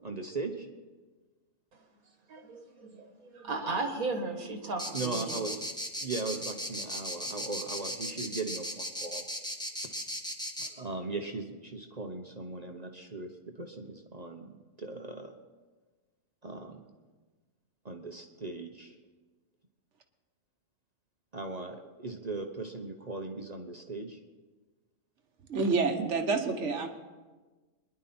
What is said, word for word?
on the stage? I, I hear her. She talks. No, I, I was. Yeah, I was talking to Awa. I, I was. She's getting a phone call. Um, yeah, she's she's calling someone. I'm not sure if the person is on the um on the stage. Awa, is the person you're calling is on the stage? Yeah, that that's okay. I'm...